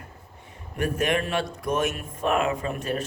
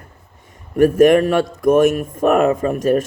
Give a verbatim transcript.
But they're not going far from their